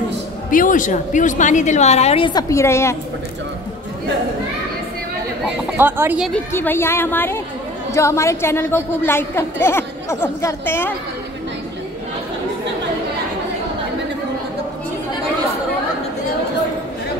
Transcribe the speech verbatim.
पीयूष पीयूष पानी दिलवा रहा है और ये सब पी रहे हैं। और, और ये विक्की भैया है हमारे, जो हमारे चैनल को खूब लाइक करते हैं, पसंद करते हैं।